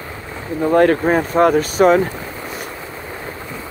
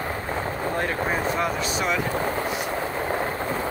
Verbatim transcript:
in the light of grandfather's son.